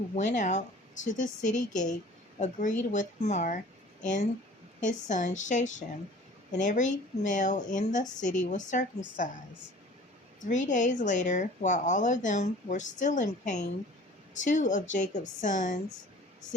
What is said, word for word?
went out to the city gate, agreed with Hamor and his son Sheshan, and every male in the city was circumcised. Three days later, while all of them were still in pain, two of Jacob's sons